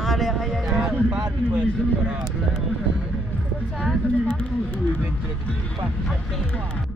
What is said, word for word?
Ale, ai, ai, ai. Non farmi questo però. Cosa c'è? Cosa fa?